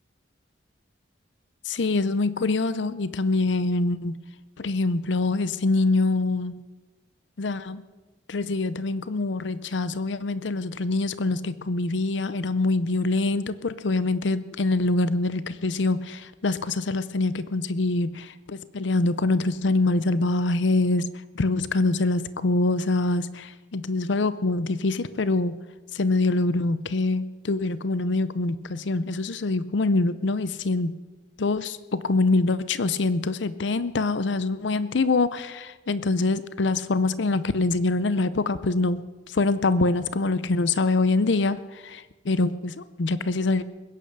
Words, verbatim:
Sí, eso es muy curioso y también, por ejemplo, este niño, o sea, recibió también como rechazo, obviamente, de los otros niños con los que convivía, era muy violento porque obviamente en el lugar donde él creció las cosas se las tenía que conseguir, pues peleando con otros animales salvajes, rebuscándose las cosas, entonces fue algo como difícil, pero se medio logró que tuviera como una medio comunicación. Eso sucedió como en mil novecientos o como en mil ochocientos setenta, o sea, eso es muy antiguo. Entonces, las formas en las que le enseñaron en la época, pues no fueron tan buenas como lo que uno sabe hoy en día, pero pues ya crecí,